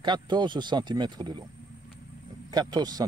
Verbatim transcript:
quatorze centimètres de long. quatorze centimètres.